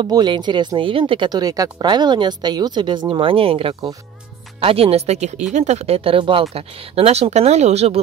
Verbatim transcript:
более интересные ивенты, которые, как правило, не остаются без внимания игроков. Один из таких ивентов – это рыбалка. На нашем канале уже был